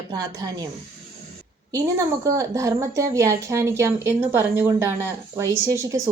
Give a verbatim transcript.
പ്രാധാന്യം. ഇനി നമുക്ക് ധർമ്മത്തെ വ്യാഖ്യാനിക്കാം എന്ന് പറഞ്ഞുകൊണ്ടാണ് വൈശേഷിക